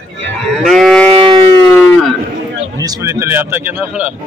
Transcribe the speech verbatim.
بالنسبة للتلي أعطاك أنا خلاص